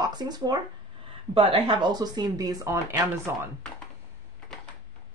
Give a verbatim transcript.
unboxings for, but I have also seen these on Amazon.